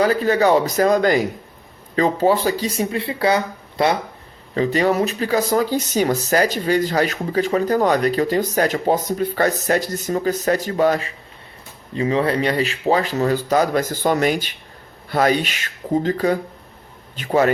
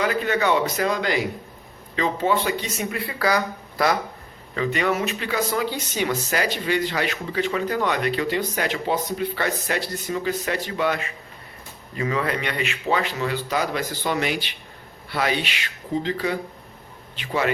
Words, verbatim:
Olha que legal, observa bem. Eu posso aqui simplificar, tá? Eu tenho a multiplicação aqui em cima, sete vezes raiz cúbica de quarenta e nove. Aqui eu tenho sete, eu posso simplificar esse sete de cima com esse sete de baixo. E a minha resposta, o meu resultado vai ser somente raiz cúbica de quarenta e nove.